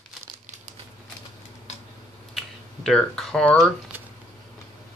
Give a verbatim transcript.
Derek Carr.